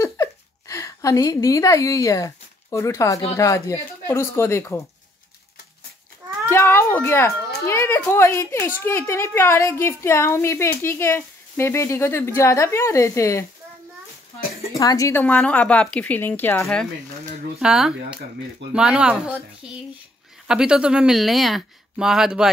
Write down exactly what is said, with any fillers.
हनी नींद आई हुई है और उठा के बिठा दिया और उसको देखो क्या हो गया। ये देखो इसके इतने प्यारे गिफ्ट आए हो मेरी बेटी के। मेरी बेटी को तो ज्यादा प्यारे थे। हाँ जी तो मानो अब आपकी फीलिंग क्या है? हाँ मानो अब अभी तो तुम्हें मिलने हैं माहद भाई।